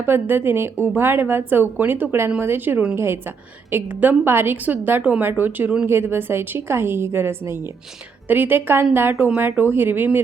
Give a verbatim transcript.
पद्धतीने उभा आडवा चौकोनी तुकड्यांमध्ये चिरून घ्यायचा। एकदम बारीकसुद्धा टोमॅटो चिरून घेत बसायची काहीही गरज नाही आहे। तर इथे कांदा, टोमॅटो, हिरवी मिरची